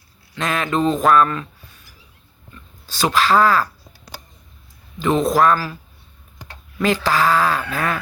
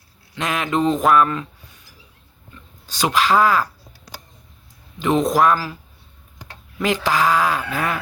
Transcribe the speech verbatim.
นะดูความสุภาพดูความเมตตานะ